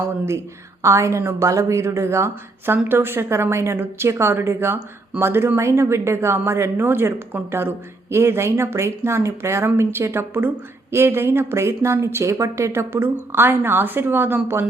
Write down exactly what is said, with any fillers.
ఉంది. ఆయనను బలవీరుడిగా, సంతోషకరమైన నృత్యకారుడిగా, మధురమైన బిడ్డగా మరెన్నో జరుపుకుంటారు. ఏదైనా ప్రయత్నాన్ని ప్రారంభించేటప్పుడు, ఏదైనా ప్రయత్నాన్ని చేపట్టేటప్పుడు ఆయన ఆశీర్వాదం పొంద